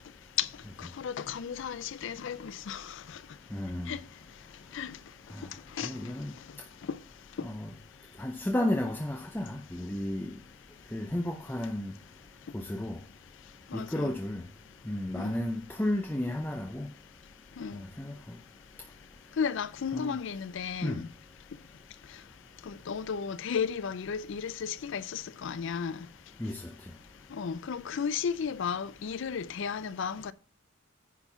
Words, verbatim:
그래도 감사한 시대에 살고 있어. 음. 이거는 어, 한 수단이라고 생각하자. 우리를 행복한 곳으로 맞아. 이끌어줄 음, 많은 툴 중에 하나라고 음. 어, 생각하고. 근데 나 궁금한 어. 게 있는데 음. 그럼 너도 대리 막 이랬, 이랬을 시기가 있었을 거 아니야? 있었지. 어, 그럼 그 시기에 마음, 일을 대하는 마음과